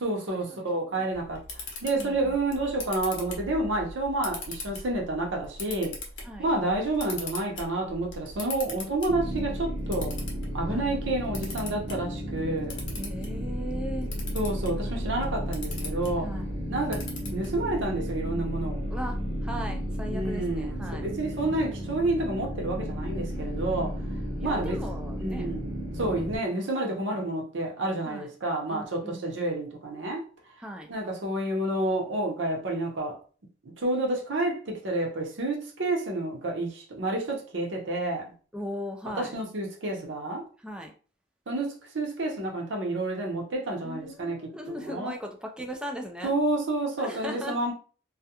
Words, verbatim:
そうそうそう、帰れなかった。で、それ、うーん、どうしようかなと思って、でもまあ一応まあ一緒に住んでた仲だし、はい、まあ大丈夫なんじゃないかなと思ったら、そのお友達がちょっと危ない系のおじさんだったらしく、へー、そうそう、私も知らなかったんですけど、はい、なんか盗まれたんですよ、いろんなものを。わ、はい、最悪ですね。はい、別にそんな貴重品とか持ってるわけじゃないんですけれど、まあでもね、うん、そうね、盗まれて困るものってあるじゃないですか、はい、まあちょっとしたジュエリーとかね、はい、なんかそういうものをがやっぱりなんかちょうど私帰ってきたらやっぱりスーツケースのが一丸一つ消えてて、おー、はい、私のスーツケースが、はい、そのスーツケースの中に多分いろいろで持ってったんじゃないですかね、きっと。うまいことパッキングしたんですね。そうそうそう、それでその